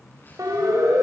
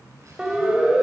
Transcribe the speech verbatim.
(no speech)